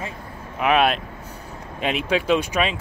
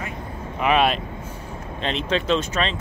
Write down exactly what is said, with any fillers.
All right. And he picked those train